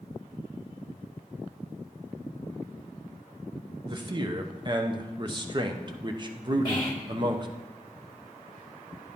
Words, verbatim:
The fear and restraint which brooded amongst